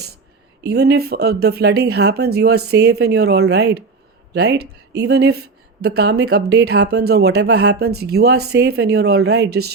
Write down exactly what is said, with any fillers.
Even if uh, the flooding happens, you are safe and you're all right, right? Even if the karmic update happens or whatever happens, you are safe and you're all right. Just